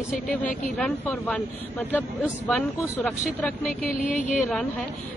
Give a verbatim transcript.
Initiative है कि run for one, मतलब उस वन को सुरक्षित रखने के लिए ये रन है।